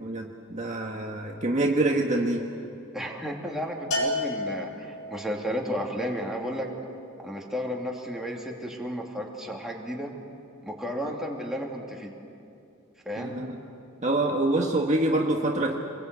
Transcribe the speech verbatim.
بجد ده كمية كبيرة جدا دي. لا انا كنت مدمن مسلسلات وافلام، يعني انا بقول لك انا مستغرب نفسي اني بقالي ست شهور ما اتفرجتش على حاجه جديده مقارنه باللي انا كنت فيه، فاهم؟ هو بص، هو بيجي برضو فترة